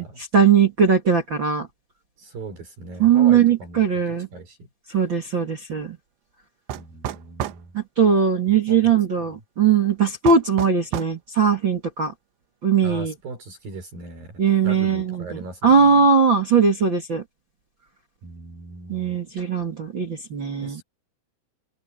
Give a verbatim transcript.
下に行くだけだから、そうですね。そハんなにかワイとかも結構かる。近いし。そうです、そうです。うん。あと、ニュージーランド、うん、やっぱスポーツも多いですね。サーフィンとか、ああ、ス海、ポーツ好きですね。有ラグビーとかやり名な。ますもんね。ああ、そうです、そうです。うーん。ニュージーランド、いいですね。です